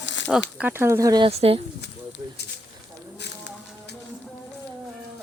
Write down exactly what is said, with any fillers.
ও কাঁঠাল ধরে আছে।